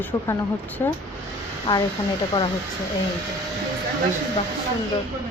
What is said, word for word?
শুকানো হচ্ছে আর এখানে এটা করা হচ্ছে। এই যে সুন্দর।